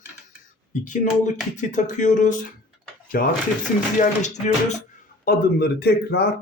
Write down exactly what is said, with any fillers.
iki nolu kiti takıyoruz. Kağıt tepsimizi yerleştiriyoruz. Adımları tekrar